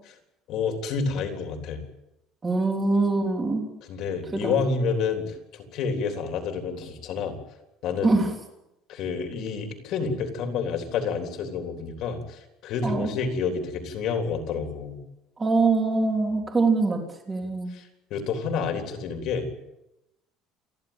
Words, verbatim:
어 둘 다인 것 같아. 어. 근데 둘 다. 이왕이면은 좋게 얘기해서 알아들으면 더 좋잖아. 나는 그 이 큰 임팩트 한 방에 아직까지 안 잊혀지는 거 보니까 그 어. 당시의 기억이 되게 중요한 것 같더라고. 어. 그거는 맞지. 그리고 또 하나 안 잊혀지는 게